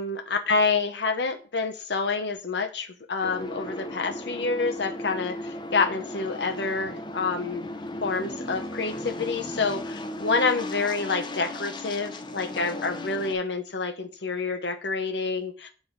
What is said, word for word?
Um, I haven't been sewing as much um, over the past few years. I've kind of gotten into other um, forms of creativity. So one, I'm very like decorative. Like I, I really am into like interior decorating.